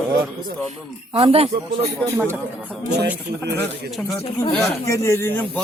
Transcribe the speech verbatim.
Anda.